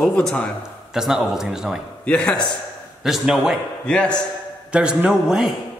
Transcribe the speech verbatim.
Ovaltine. That's not Ovaltine, there's no way. Yes. There's no way. Yes. There's no way.